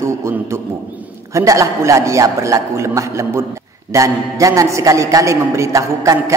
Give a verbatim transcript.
untukmu. Hendaklah pula dia berlaku lemah lembut dan jangan sekali-kali memberitahukan